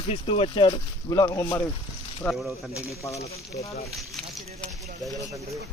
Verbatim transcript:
చూపిస్తూ వచ్చాడు గులాం మరి దేవుడవ తండ్రి నీ పాదాలకు స్తోత్రాలు. దయగల తండ్రి